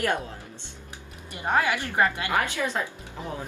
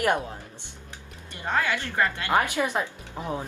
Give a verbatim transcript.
Yeah, ones. Did I? I just grabbed that. I chose like. Oh